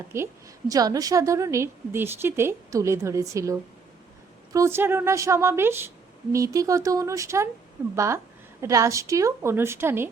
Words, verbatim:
তাকে জনসাধারণের দৃষ্টিতে তুলে ধরেছিল। প্রচারণা সমাবেশ, নীতিগত অনুষ্ঠান বা রাষ্ট্রীয় অনুষ্ঠানে